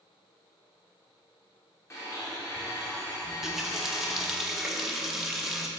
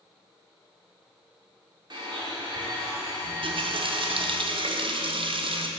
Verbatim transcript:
(no speech)